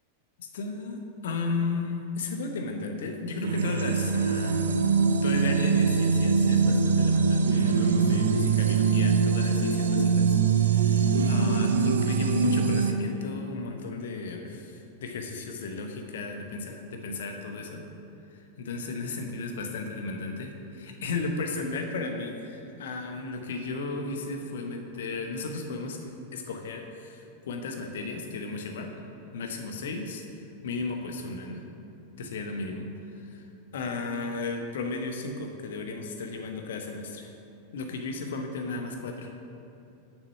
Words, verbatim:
Esto, am, es algo demandante. Yo creo que todas las, toda el área de ciencias es bastante demandante. Hablamos de física, biología, todas las ciencias básicas. Ah, incluyen mucho conocimiento, un montón de, de ejercicios de lógica, de pensar, de pensar, todo eso. Entonces, en ese sentido es bastante demandante. En lo personal, para mí, am, lo que yo hice fue meter. Nosotros podemos escoger cuántas materias queremos llevar, máximo seis, mínimo pues una, ¿no? Que sería lo mínimo. Ah, el promedio cinco que deberíamos estar llevando cada semestre. Lo que yo hice fue meter nada más cuatro.